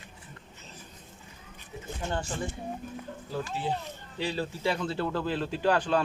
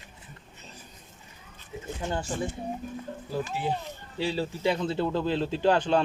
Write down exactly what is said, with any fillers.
এখানে আসলে লতি এই লতিটা এখন যেটা উঠাবো এই লতিটা আসলে